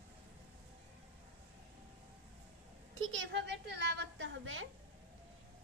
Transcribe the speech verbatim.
ঠিক এইভাবে একটা লাগাতে হবে।